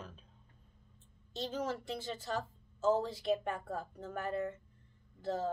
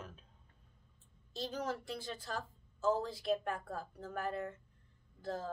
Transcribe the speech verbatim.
Even when things are tough, always get back up, no matter the